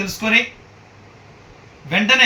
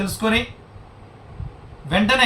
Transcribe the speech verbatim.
తెలుసుకొని వెంటనే